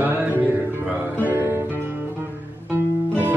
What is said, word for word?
I made her cry.